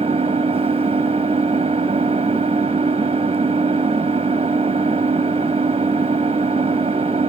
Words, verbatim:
(no speech)